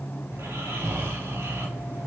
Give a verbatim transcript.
(no speech)